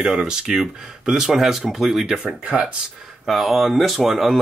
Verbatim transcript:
out of a Skewb, but this one has completely different cuts. Uh, on this one, unlike